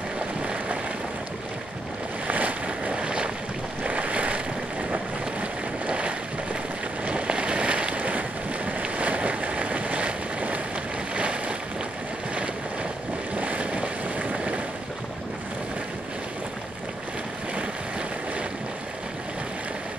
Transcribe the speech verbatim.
(no speech)